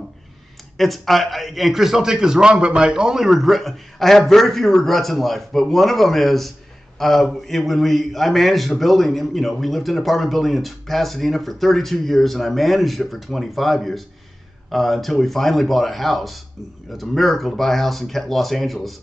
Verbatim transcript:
It's, I, I, and Chris, don't take this wrong, but my only regret, I have very few regrets in life, but one of them is uh, it, when we, I managed a building, and, you know, we lived in an apartment building in Pasadena for thirty-two years, and I managed it for twenty-five years uh, until we finally bought a house. It's a miracle to buy a house in Los Angeles.